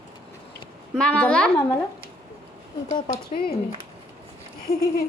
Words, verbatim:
मामाला मामाला काय पात्री